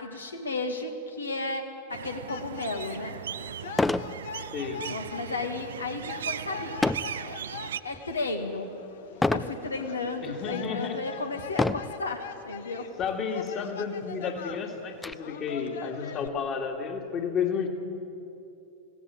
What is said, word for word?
de shimeji, que é aquele cogumelo, né? Sim. Mas aí, aí depois sabe, é treino. Eu fui treinando, treinando, e comecei a gostar, entendeu? Sabe, sabe da comida criança, né? Que eu fiquei ajustar o paladar deles, foi do mesmo jeito.